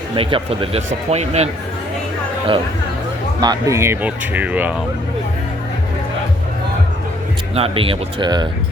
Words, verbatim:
make up for the disappointment of not being able to um, not being able to